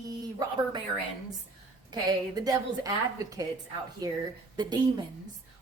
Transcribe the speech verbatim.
the robber barons, okay, the devil's advocates out here, the demons,